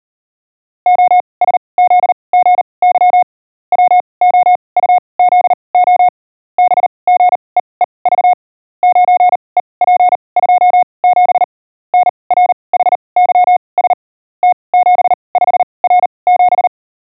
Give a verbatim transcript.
(no speech)